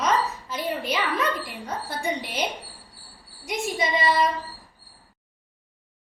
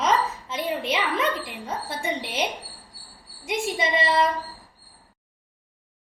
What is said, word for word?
அரியனுடைய அம்மா கிட்ட இருந்து கத்துண்டேன். ஜெய் சீதாராம்.